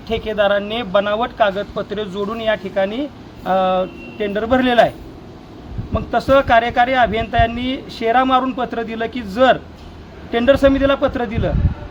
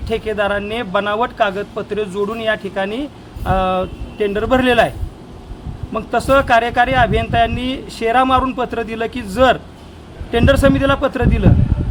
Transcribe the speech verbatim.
ठेकेदारांनी बनावट कागदपत्रे जोडून या ठिकाणी टेंडर भरलेलं आहे। मग तसं कार्यकारी अभियंत्यांनी शेरा मारून पत्र दिलं की जर टेंडर समितीला पत्र दिलं